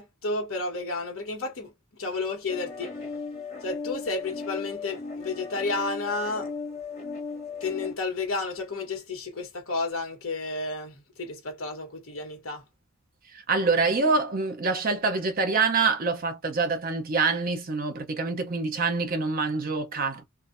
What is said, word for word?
però vegano, perché infatti cioè, volevo chiederti, cioè tu sei principalmente vegetariana, tendente al vegano, cioè come gestisci questa cosa anche sì, rispetto alla tua quotidianità? Allora, io mh, la scelta vegetariana l'ho fatta già da tanti anni, sono praticamente quindici anni che non mangio carne.